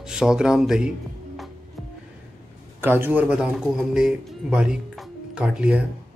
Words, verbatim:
सौ ग्राम दही, काजू और बादाम को हमने बारीक काट लिया है,